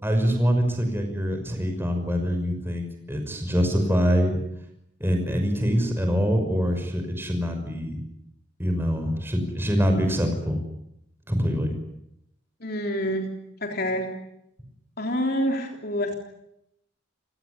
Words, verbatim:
I just wanted to get your take on whether you think it's justified in any case at all, or should it should not be, you know, should it should not be acceptable completely. Mm, okay. Um, ooh,